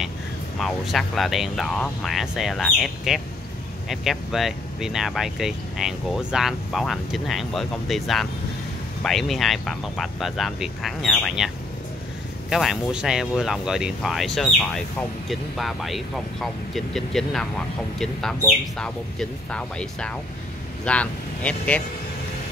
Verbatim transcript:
Màu sắc là đen đỏ, mã xe là ét kép vê Vina Bike, hàng của Gian, bảo hành chính hãng bởi công ty Gian, bảy mươi hai Phạm Văn Bạch và Gian Việt Thắng nha các bạn nha. Các bạn mua xe vui lòng gọi điện thoại số điện thoại không chín ba bảy không không chín chín chín năm hoặc không chín tám bốn sáu bốn chín sáu bảy sáu. Gian ét kép